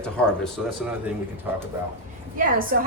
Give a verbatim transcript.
to harvest. So that's another thing we can talk about. Yeah. So